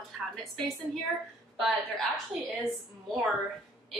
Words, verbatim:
cabinet space in here, but there actually is more